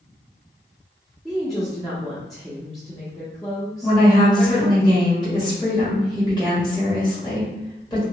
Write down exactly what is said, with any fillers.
What I have certainly gained is freedom, he began seriously. But